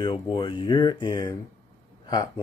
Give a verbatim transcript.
Billboard year-end Hot